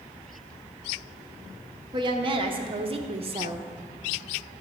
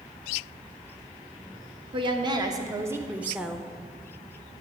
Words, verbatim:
For young men, I suppose, equally so.